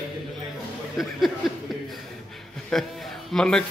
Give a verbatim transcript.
man nag